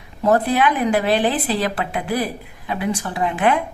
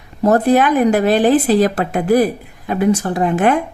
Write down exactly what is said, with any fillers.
மோத்தியால் இந்த வேலை செய்யப்பட்டது அப்படின்னு சொல்றாங்க.